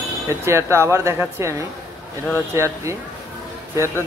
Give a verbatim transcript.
এই চেয়ারটা আবার দেখাচ্ছি আমি, এটা হলো চেয়ারটি চেয়ারটা